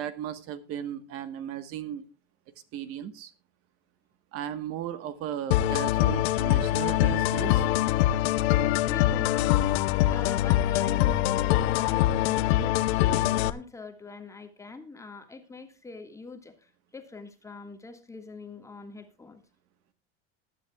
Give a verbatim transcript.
That must have been an amazing experience. I am more of a casual listener these days, concert when I can. Uh, it makes a huge difference from just listening on headphones.